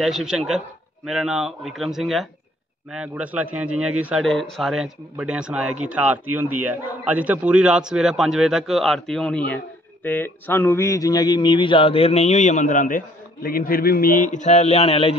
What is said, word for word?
जय शिव शंकर। मेरा नाम विक्रम सिंह है। मैं गुड़ा सलाखियां जियां कि साढ़े सारे बड़ियां सनाया कि इत्थै आरती होंदी है। अज इत्थै पूरी रात सवेरे पंज बजे तक आरती होनी है। तो सानू भी जियां कि मी भी ज़्यादा देर नहीं हुई है मंदर आंदे, लेकिन फिर भी मी इत्थै लियाने आह्ले